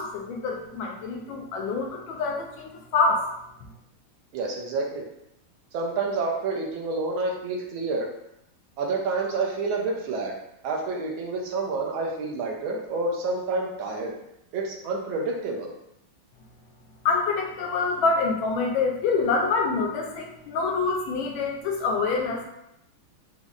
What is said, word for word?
Sitting the mentally to alone together changes fast. Yes, exactly. Sometimes after eating alone, I feel clear. Other times, I feel a bit flat. After eating with someone, I feel lighter or sometimes tired. It's unpredictable. Unpredictable but informative. You learn by noticing. No rules needed, just awareness.